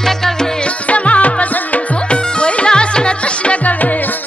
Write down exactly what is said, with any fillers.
तश लगवे समा पसंद को कोई लाश न तश लगवे